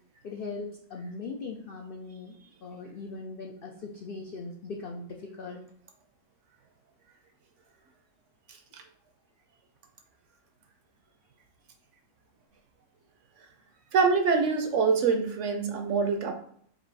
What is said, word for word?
It helps uh, maintain harmony uh, even when uh, situations become difficult. Family values also influence our moral compass.